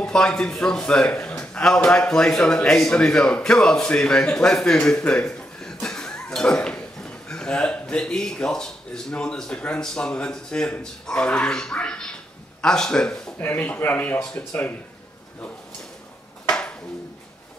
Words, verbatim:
Point in front there. Outright place on an eight on his own. Come on, Stevie, let's do this thing. Okay. Uh, the EGOT is known as the Grand Slam of Entertainment by winning Ashton. Emmy, Grammy, Oscar, Tony. No.